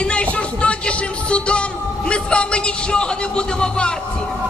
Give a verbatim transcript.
Найжорстокішим судом ми з вами нічого не будемо варті.